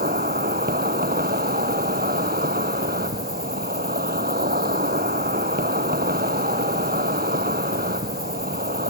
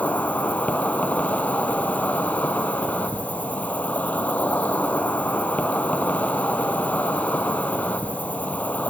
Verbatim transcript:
(no speech)